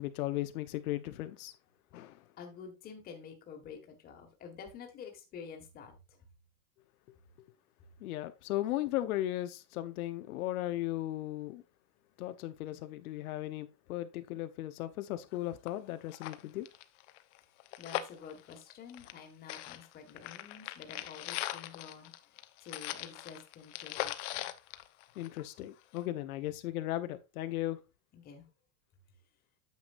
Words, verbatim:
which always makes a great difference. A good team can make or break a job. I've definitely experienced that. Yeah. So moving from careers, something. What are you thoughts on philosophy? Do you have any particular philosophers or school of thought that resonate with you? That's a broad question. I'm not an expert by any means, but I've always been drawn to existential nature. Interesting. Okay, then I guess we can wrap it up. Thank you. Thank you.